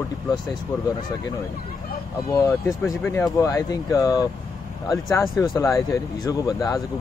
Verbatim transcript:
Forty plus चाहिँ score गर्न सकेनौँ होइन। अब त्यसपछि पनि अब आई थिङ्क अलिक चान्स थियो जस्तो लागेको थियो होइन, हिजोको भन्दा आजको